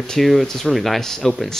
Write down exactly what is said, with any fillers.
too. It's just really nice open